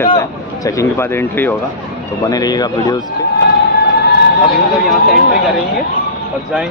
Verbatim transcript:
चल रहे हैं, चेकिंग के बाद एंट्री होगा, तो बने रहिएगा वीडियोस पे। अब यहाँ से एंट्री करेंगे और जाएंगे